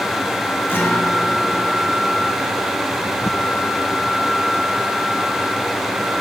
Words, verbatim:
(no speech)